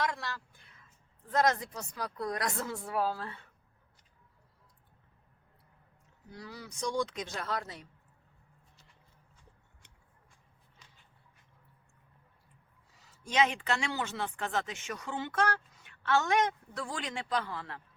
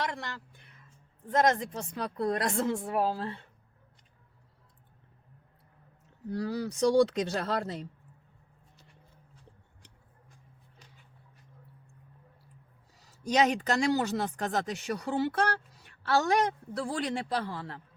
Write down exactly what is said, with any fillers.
гарна. Зараз і посмакую разом з вами. М-м, солодкий вже, гарний. Ягідка не можна сказати, що хрумка, але доволі непогана.